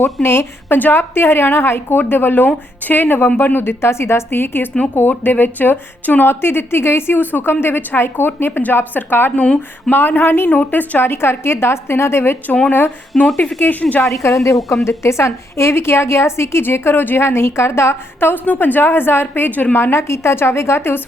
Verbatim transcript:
Court ਨੇ ਪੰਜਾਬ ਤੇ Haryana high court ਦੇ ਵੱਲੋਂ ਛੇ ਨਵੰਬਰ ਨੂੰ ਦਿੱਤਾ ਸੀ। ਦੱਸਦੀ ਕਿ ਇਸ ਨੂੰ ਕੋਰਟ ਦੇ ਵਿੱਚ ਚੁਣੌਤੀ ਦਿੱਤੀ ਗਈ ਸੀ। ਉਸ ਹੁਕਮ ਦੇ ਵਿੱਚ ਹਾਈ ਕੋਰਟ ਨੇ ਪੰਜਾਬ ਸਰਕਾਰ ਨੂੰ ਮਾਨਹਾਨੀ ਨੋਟਿਸ ਜਾਰੀ ਕਰਕੇ ਦਸ ਦਿਨਾਂ ਦੇ ਵਿੱਚ ਚੋਣ ਨੋਟੀਫਿਕੇਸ਼ਨ ਜਾਰੀ ਕਰਨ ਦੇ ਹੁਕਮ ਦਿੱਤੇ ਸਨ। ਇਹ ਵੀ ਕਿਹਾ ਗਿਆ ਸੀ ਕਿ ਜੇਕਰ ਉਹ ਅਜਿਹਾ ਨਹੀਂ ਕਰਦਾ ਤਾਂ ਉਸ ਨੂੰ ਪੰਜਾਹ ਹਜ਼ਾਰ ਰੁਪਏ ਜੁਰਮਾਨਾ ਕੀਤਾ ਜਾਵੇਗਾ ਤੇ ਉਸ